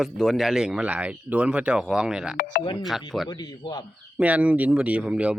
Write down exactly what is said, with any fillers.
โดนยาเล่งมาหลายโดนพระเจ้าของนี่ล่ะสวนคักพวดบ่ดีพร้อมแม่นดินบ่ดีผมเดียว